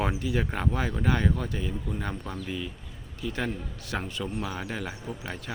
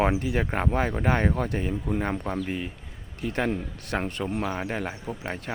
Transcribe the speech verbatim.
ก่อนที่จะกราบไหว้ก็ได้ก็จะเห็นคุณงามความดีที่ท่านสั่งสมมาได้หลายภพหลายชาติ